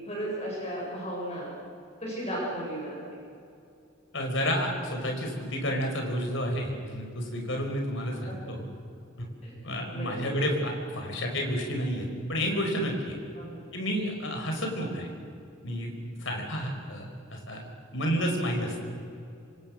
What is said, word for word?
खरंच अशा भावना कशी दाखवली जाते? अ, जरा स्वतःची स्तुती करण्याचा दोष जो आहे, तो स्वीकारून मी तुम्हाला सांगतो. अ, अच्छा. माझ्याकडे फा फारशा काही गोष्टी नाहीयेत. पण एक गोष्ट नक्की आहे, हां. की मी अ, हसतमुख आहे. मी सारखा अ, असा मंद स्माईल असते.